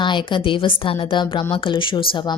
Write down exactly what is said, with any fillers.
ನಾಯಕ ದೇವಸ್ಥಾನದ ಬ್ರಹ್ಮಕಲಶೋತ್ಸವ